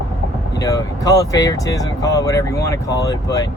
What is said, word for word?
you know, call it favoritism, call it whatever you want to call it, but